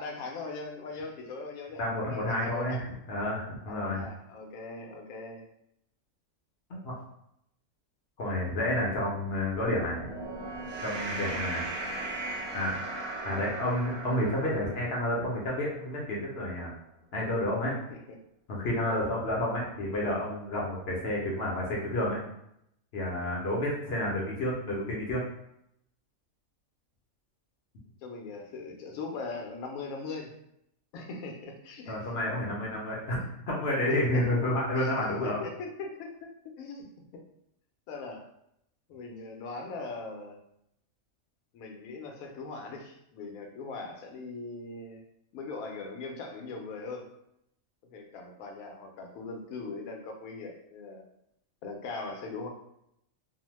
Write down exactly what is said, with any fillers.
đang thắng rồi, bao nhiêu bao nhiêu tỷ số bao nhiêu? Đang một một hai thôi đấy. Ờ, đúng rồi. Ok ok. Câu này dễ là trong gỡ điểm này, trong điểm này. À, à đấy, ông ông mình sắp biết là xe tăng ông mình sắp biết biết kiến thức rồi nhỉ? Hay tôi đố ông ấy. Khi tham gia giao thông ấy thì bây giờ ông gặp một cái xe cứu hỏa và xe cứu thương ấy thì à, đố biết xe nào được đi trước, được ưu tiên đi trước. Cho mình uh, sự trợ giúp là năm mươi năm mươi. Ờ, hôm nay không phải năm mươi năm mươi. năm mươi đấy thì tôi bạn luôn đã đúng rồi. Sao là mình đoán là mình nghĩ là xe cứu hỏa đi, vì là cứu hỏa sẽ đi mức độ ảnh hưởng nó nghiêm trọng đến nhiều người hơn. Có thể cả một tòa nhà hoặc cả khu dân cư ấy đang gặp nguy hiểm nên là khả năng cao là xe cứu hỏa.